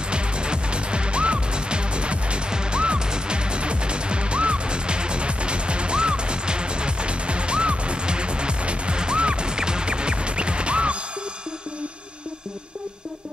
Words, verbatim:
(no speech)